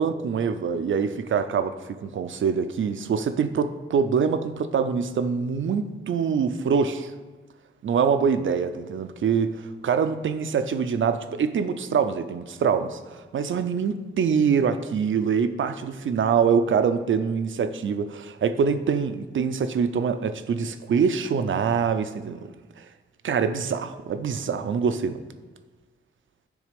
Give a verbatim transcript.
com Eva, e aí fica, acaba que fica um conselho aqui, se você tem pro, problema com um protagonista muito frouxo, não é uma boa ideia, tá entendendo? Porque o cara não tem iniciativa de nada, tipo, ele tem muitos traumas, ele tem muitos traumas, mas é o anime inteiro aquilo, e aí parte do final é o cara não tendo iniciativa, aí quando ele tem, tem iniciativa, ele toma atitudes questionáveis, tá entendendo? Cara, é bizarro, é bizarro, eu não gostei não.